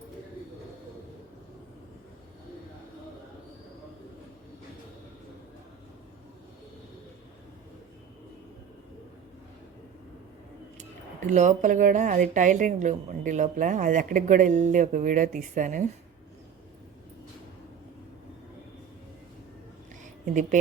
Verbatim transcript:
లోపల కూడా అది టైలరింగ్ ఉంది లోపల, అది అక్కడికి కూడా వెళ్ళి ఒక వీడియో తీస్తాను. ఇది